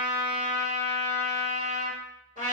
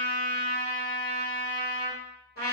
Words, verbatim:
(no speech)